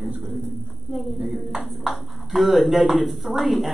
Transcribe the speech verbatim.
Negative three. Good, negative three.